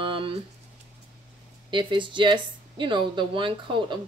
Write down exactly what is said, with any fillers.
Um, if it's just, you know, the one coat of